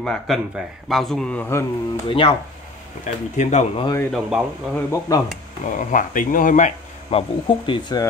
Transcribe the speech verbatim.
mà cần phải bao dung hơn với nhau. Tại vì thiên đồng nó hơi đồng bóng, nó hơi bốc đồng, nó hỏa tính nó hơi mạnh, mà vũ khúc thì